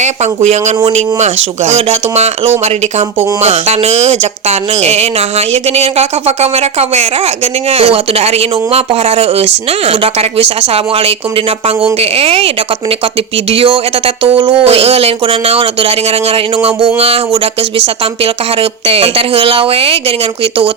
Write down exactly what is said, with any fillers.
Eh pangguyangan wuning mah suga. Eh da tuh maklum ari di kampung mah. Jak tane, jak tane. Eh nah ieu geuningan kalak kamera-kamera geuningan. Tuh atuh da ari inung mah pohara reueusna. Budak karek bisa assalamualaikum dina panggung ge eh dakot menikot di video eta teh tuluy. Heueuh lain kuna naon atuh da ari ngaran-ngaran inung mah bunga budak geus bisa tampil ka hareup teh. Anter heula we geuningan ku itu